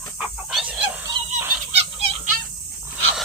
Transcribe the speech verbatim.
(no speech)